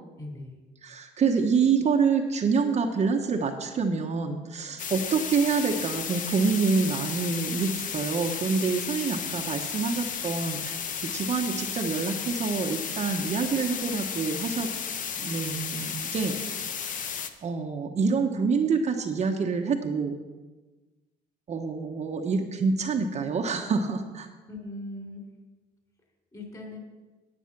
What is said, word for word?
그래서 이거를 균형과 밸런스를 맞추려면 어떻게 해야 될까 좀 고민이 많이 있어요. 그런데 선생님이 아까 말씀하셨던 그 기관에 직접 연락해서 일단 이야기를 해 보라고 하셨는 게 어 이런 고민들까지 이야기를 해도 어 이 괜찮을까요? 음. 일단은